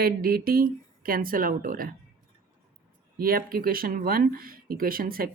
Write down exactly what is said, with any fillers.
D T cancel out हो रहा है। ये आपकी इक्वेशन वन। Equation second